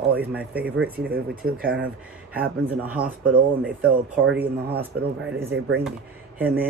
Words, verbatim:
always my favorites, you know, every two kind of happens in a hospital and they throw a party in the hospital right as they bring him in.